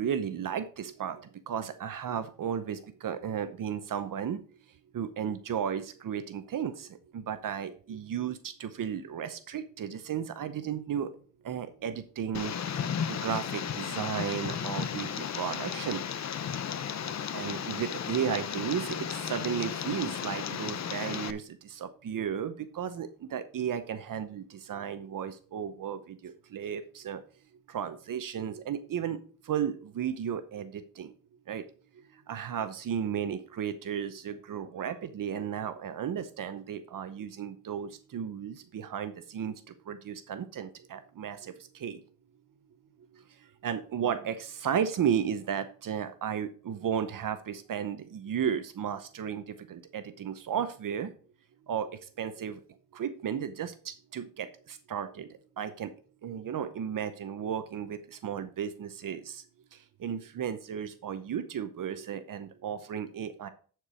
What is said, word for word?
really like this path because I have always become, uh, been someone who enjoys creating things, but I used to feel restricted since I didn't know uh, editing, graphic design, or video production. And with A I tools, it suddenly feels like those barriers disappear because the A I can handle design, voice over, video clips, uh, transitions, and even full video editing, right? I have seen many creators uh, grow rapidly, and now I understand they are using those tools behind the scenes to produce content at massive scale. And what excites me is that uh, I won't have to spend years mastering difficult editing software or expensive equipment just to get started. I can, uh, you know, imagine working with small businesses, influencers, or YouTubers uh, and offering A I